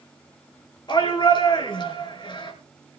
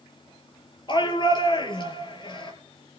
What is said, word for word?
Are you ready?